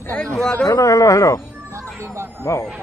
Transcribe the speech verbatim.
Hello, hello, hello. Wow.